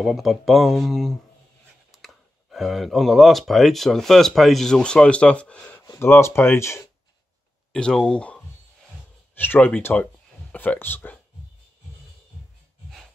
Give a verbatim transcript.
Bum, bum, bum. And on the last page, so the first page is all slow stuff, the last page is all strobe type effects.